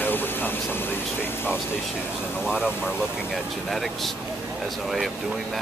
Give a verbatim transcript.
to overcome some of these feed cost issues, and a lot of them are looking at genetics as a way of doing that.